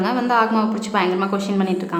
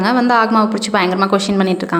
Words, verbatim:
வந்து ஆக்மாவை பிடிச்சி பயங்கரமாக கொஷின் பண்ணிட்டு இருக்காங்க.